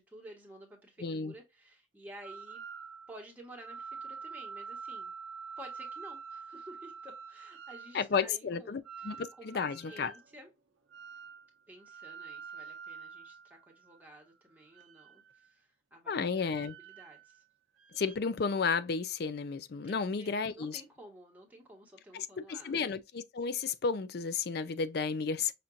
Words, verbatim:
Tudo eles mandam pra Sim. prefeitura, e aí pode demorar na prefeitura também, mas assim, pode ser que não. Então, a É, gente tá pode aí ser, né, com tudo uma com possibilidade no caso. paciência pensando aí se vale a pena a gente entrar com advogado também ou não, Ai, avaliando as é. possibilidades. Sempre um plano A, B e C, né, mesmo. Não, migrar é Sempre, não tem isso. como, não tem como só ter um Mas você tá plano A, percebendo né. que são esses pontos, assim, na vida da imigração